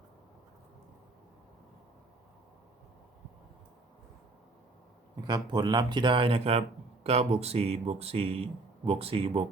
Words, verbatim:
นะครับผลลัพธ์ที่ได้นะครับเก้าบวกสี่บวกสี่บวกสี่บวก